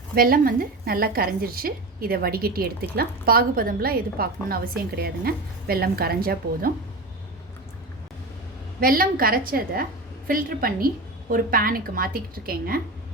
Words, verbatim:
வெல்லம் வந்து நல்லா கரைஞ்சிருச்சு. இதை வடிகட்டி எடுத்துக்கலாம். பாகுபதம்லாம் எது பார்க்கணுன்னு அவசியம் கிடையாதுங்க. வெல்லம் கரைஞ்சால் போதும். வெல்லம் கரைச்சதை ஃபில்ட்ரு பண்ணி ஒரு பேனுக்கு மாற்றிக்கிட்டு இருக்கேங்க.